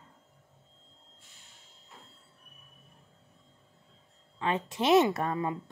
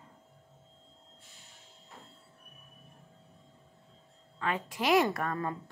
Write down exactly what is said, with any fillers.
I think I'm a